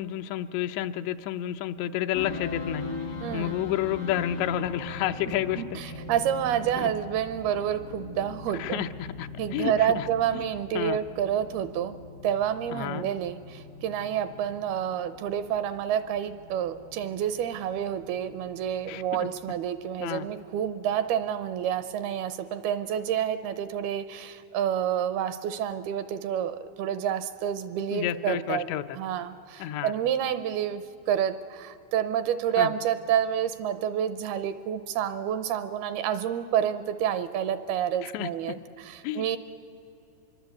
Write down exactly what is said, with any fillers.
समजून सांगतोय, शांततेत समजून सांगतोय, तरी त्याला लक्षात येत नाही. मग हम्म. उग्र रूप धारण करावं लागलं अशी काही गोष्ट. असं माझ्या हसबंड बरोबर खूपदा होतं, की घरात जेव्हा मी हां, इंटिरियर करत होतो, तेव्हा मी हां, म्हणलेले, की नाही आपण अ, थोडेफार आम्हाला काही चेंजेसही हवे होते, म्हणजे वॉल्समध्ये किंवा ह्याच्यात. हां, मी खूपदा त्यांना म्हणले, असं नाही असं. पण त्यांचं जे आहेत ना, ते थोडे अ, वास्तुशांतीवर ते थोडं थोडं जास्तच बिलीव्ह जास्त विश्वास करतात. ठेवतात. हां. हां, पण मी नाही बिलीव्ह करत. तर मग ते थोडे हां, आमच्यात त्यावेळेस मतभेद झाले. खूप सांगून, सांगून आणि अजूनपर्यंत ते ऐकायला तयारच नाहीयेत. मी